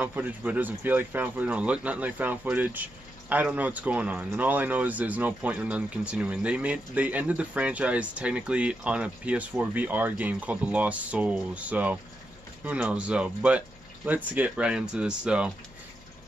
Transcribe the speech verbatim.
found footage, but it doesn't feel like found footage. It don't look nothing like found footage. I don't know what's going on, and all I know is there's no point in them continuing. They made they ended the franchise technically on a P S four V R game called The Lost Souls, so who knows though. But let's get right into this though.